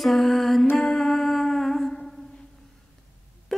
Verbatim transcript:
있잖아.